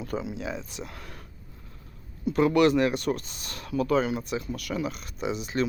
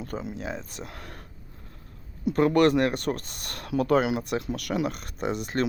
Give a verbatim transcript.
мотор міняється. Приблизний ресурс моторів на цих машинах, та зі слів